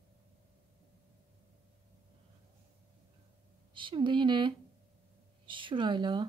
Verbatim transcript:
Şimdi yine şurayla